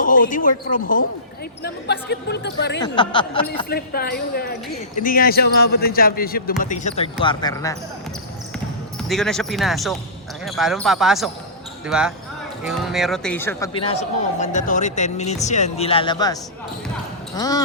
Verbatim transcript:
O O T, work from home? Ay, basketball ka pa rin. Police life tayo, gagi. Hindi nga siya umabot ng championship, dumating siya third quarter na. Hindi ko na siya pinasok. Paano papasok? Di ba? Yung may rotation, pag pinasok mo, mandatory ten minutes yan, hindi lalabas. Ah.